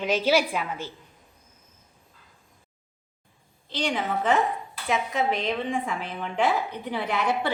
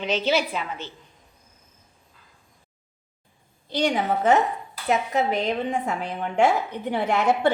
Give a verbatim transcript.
ഇതിലേക്ക് വെച്ചാൽ മതി. ഇനി നമുക്ക് ചക്ക വേവുന്ന സമയം കൊണ്ട് ഇതിനൊരു അരപ്പ്